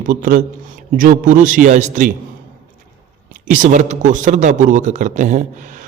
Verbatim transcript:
पुत्र जो पुरुष या स्त्री इस व्रत को श्रद्धापूर्वक करते हैं